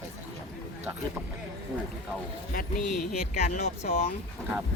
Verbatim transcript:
ก็คือต้องไปกู้ที่เก่าบัดนี้เหตุการณ์รอบสองครับ